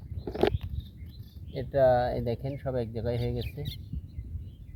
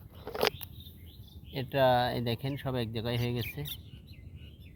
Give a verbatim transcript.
এটা এই দেখেন সব এক জায়গায় হয়ে গেছে।